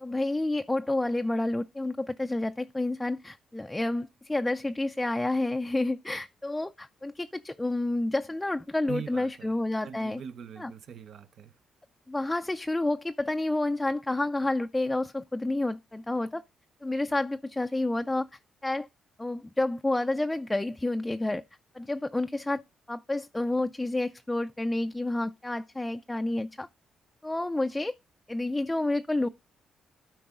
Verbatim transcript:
तो भई ये ऑटो वाले बड़ा लूटते हैं, उनको पता चल जाता है कोई इंसान ल अम, किसी अदर सिटी से आया है तो उनके कुछ उम, जैसे ना उनका सही लूटना बात है। शुरू हो हाँ जाता जी, है। बिल्कुल, है ना? बिल्कुल सही बात है। वहाँ से शुरू होके पता नहीं वो इंसान कहाँ-कहाँ लुटेगा उसको खुद नहीं हो पता होता। तो मेरे साथ भी कुछ ऐसा ही हुआ था। ख़ैर अ, जब हुआ था जब मैं गई थी उनके घर और जब उनके साथ वापस वो चीज़ें एक्सप्लोर करने की वहाँ क्या अच्छा है, क्या नहीं अच्छा, तो मुझे ये जो मेरे को लू